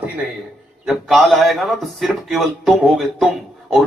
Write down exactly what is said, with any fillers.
नहीं है। जब काल आएगा ना तो सिर्फ केवल तुम होगे, तुम। और